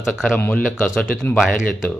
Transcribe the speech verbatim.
त्याचं खरं मूल्य कसोटीतून बाहेर येतं.